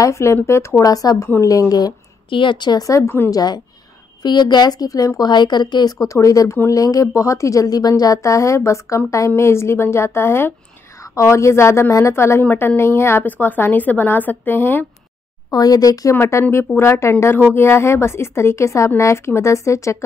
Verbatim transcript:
High flame पे थोड़ा सा भून लेंगे कि ये अच्छे से भून जाए। फिर ये गैस की फ्लेम को हाई करके इसको थोड़ी देर भून लेंगे। बहुत ही जल्दी बन जाता है, बस कम टाइम में इजली बन जाता है और ये ज़्यादा मेहनत वाला भी मटन नहीं है, आप इसको आसानी से बना सकते हैं। और ये देखिए मटन भी पूरा टेंडर हो गया है। बस इस तरीके से आप नाइफ़ की मदद से चेक